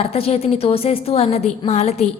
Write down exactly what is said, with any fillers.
భర్త చేతిని తోసేస్తూ అన్నది మాలతి.